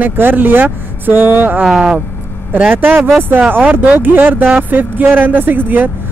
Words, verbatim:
कर लिया। सो so, रहता है बस और दो gear, the fifth gear and the sixth gear,